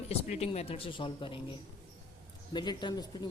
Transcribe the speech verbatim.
Splitting method से solve करेंगे। Middle term splitting